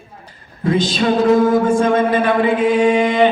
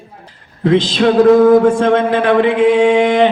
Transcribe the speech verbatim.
ವಿಶ್ವಗುರು ಬಸವಣ್ಣನವರಿಗೆ